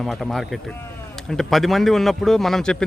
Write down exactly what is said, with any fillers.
అన్నమాట మార్కెట్. అంటే పది మంది ఉన్నప్పుడు మనం చెప్పిన